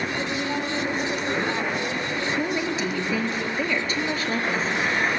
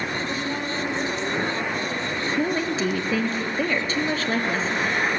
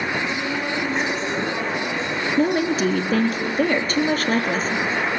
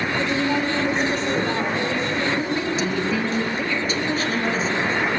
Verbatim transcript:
No, indeed, thank you. They are too much like us.